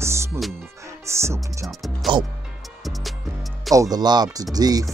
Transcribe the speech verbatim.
Smooth, silky jumper. Oh, oh, the lob to D